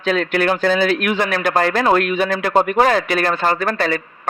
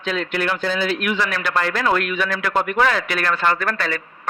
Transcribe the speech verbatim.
Telegram চ্যানেলের user নেমটা পাইবেন, ওই ইউজার নেমটা কপি করে টেলিগ্রামে সার্চ দিবেন, তাহলে